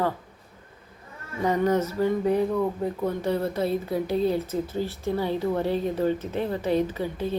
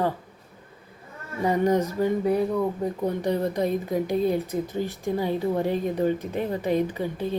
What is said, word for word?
ನನ್ನ ಹಸ್ಬೆಂಡ್ ಬೇಗ ಹೋಗಬೇಕು ಅಂತ ಇವತ್ತು ಐದು ಗಂಟೆಗೆ ಹೇಳ್ತಿದ್ರು. ಇಷ್ಟು ದಿನ ಐದೂವರೆಗೆ ಎದ್ದೇಳ್ತಿದ್ದೆ, ಇವತ್ತು ಐದು ಗಂಟೆಗೆ